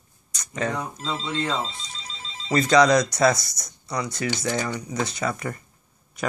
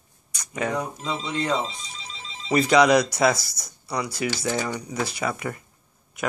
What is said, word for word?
Yeah. No, nobody else. We've got a test on Tuesday on this chapter.